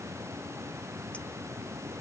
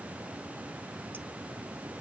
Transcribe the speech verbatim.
(no speech)